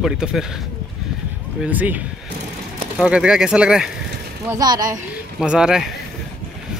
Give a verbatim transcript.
पड़ी तो फिर विल सी। तो कृतिका कैसा लग रहा है? मज़ा आ रहा है। मज़ा आ रहा है।